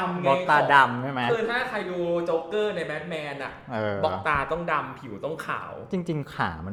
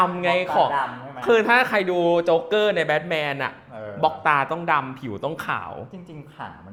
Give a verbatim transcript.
ดำไงของดำใช่ไหมคือถ้าใครดูโจ๊กเกอร์ในแบทแมนอะบล็อกตาต้องดำผิวต้องขาวจริงๆขามัน